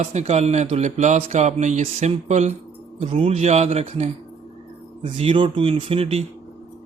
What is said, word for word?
Laplace निकालना है तो लाप्लास का आपने ये सिंपल रूल याद रखना है, ज़ीरो टू इन्फिनिटी